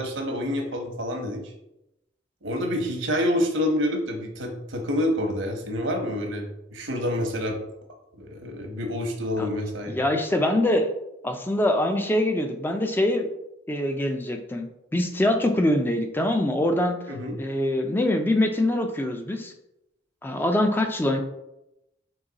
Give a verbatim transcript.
arkadaşlarla oyun yapalım falan dedik. Orada bir hikaye oluşturalım diyorduk da bir tak takılıyorduk orada ya. Senin var mı böyle şuradan mesela eee, bir oluşturalım Ha, vesaire? ya işte ben de aslında aynı şeye geliyorduk. Ben de şeye e, gelecektim. Biz tiyatro kulübündeydik, tamam mı? Oradan Hı hı. e, ne bileyim bir metinler okuyoruz biz. Adam kaç yıl